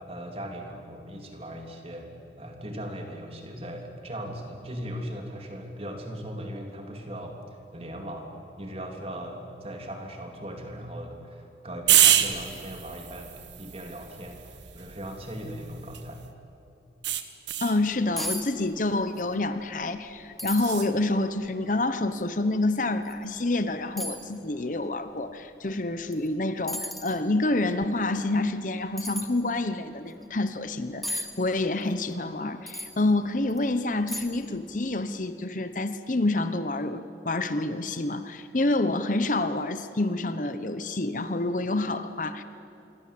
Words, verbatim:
呃家里我们一起玩一些呃对战类的游戏，在这样子这些游戏呢，它是比较轻松的，因为它不需要联网，你只要需要在沙发上坐着，然后搞一个电脑一边玩一边一边聊天，就是非常惬意的一种状态。嗯，是的，我自己就有两台，然后我有的时候就是你刚刚所所说的那个塞尔达系列的，然后我自己也有玩过，就是属于那种呃一个人的话闲暇时间，然后像通关一类的那种探索型的，我也很喜欢玩。嗯，我可以问一下，就是你主机游戏就是在 Steam 上都玩玩什么游戏吗？因为我很少玩 Steam 上的游戏，然后如果有好的话。